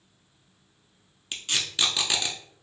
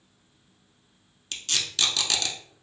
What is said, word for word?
(no speech)